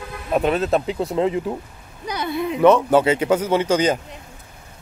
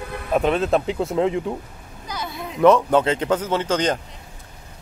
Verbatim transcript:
A través de Tampico S M O YouTube. No. ¿No? Ok, que pases bonito día.